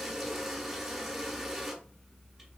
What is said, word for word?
(no speech)